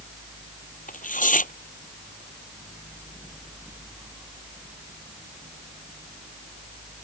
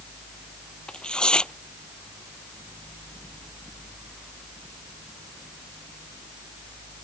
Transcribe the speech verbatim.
(no speech)